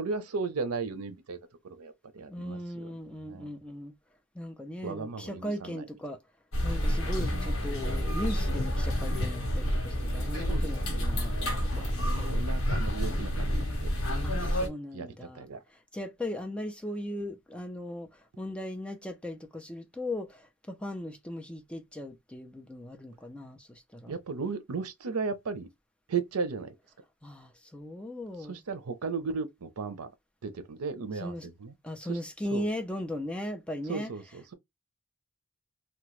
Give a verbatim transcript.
それはそうじゃないよねみたいなところがやっぱりありうんますようんうんね。うんなんかね、わがま記ま者会見とか、なんかすごいちょっとニュースでも記者会見やったりとかして大変なことになってるなと思ってそうなんかあのよくなかったそうなやんり方だ。が。じゃあやっぱりあんまりそういうあの問題になっちゃったりとかすると、やっぱファンの人も引いてっちゃうっていう部分はあるのかな、そしたら。やっぱ露露出がやっぱり減っちゃうじゃないですか。ああ、そそしたら他のグループもバンバン出てるんで、埋めそ合わのせでね。あそそのし隙にそうね、どんどんね、やっぱりそうね、そうそうそう。